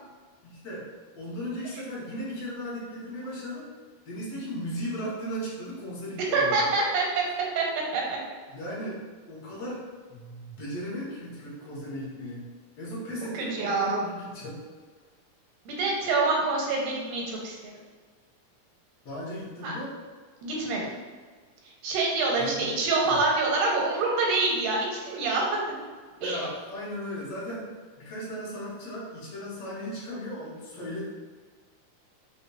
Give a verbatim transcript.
İşte ondan önceki sefer yine bir kere daha denk getirmeyi başardım. Denizdeki müziği bıraktığını açıkladı, konseri iptal oldu. Yani o kadar beceremiyorum ki bir türlü bir konsere gitmeyi. En son pes ettim. Kötü ya. Bir de Teoman konserine gitmeyi çok isterim. Daha önce gittin mi? Gitmedim. Şey diyorlar işte, içiyor falan diyorlar ama umurumda değil ya, içtim ya. Ya aynen öyle. Zaten birkaç tane sanatçı var, içmeden sahneye çıkamıyor, onu söyle.